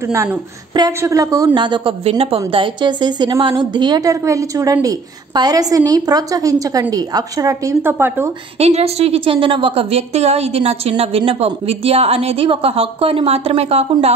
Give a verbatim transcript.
ప్రేక్షకులకు నాదొక విన్నపం, దయచేసి సినిమాను థియేటర్కి వెళ్లి చూడండి, పైరసీని ప్రోత్సహించకండి. అక్షర టీంతో పాటు ఇండస్ట్రీకి చెందిన ఒక వ్యక్తిగా ఇది నా చిన్న విన్నపం. విద్య అనేది ఒక హక్కు అని మాత్రమే కాకుండా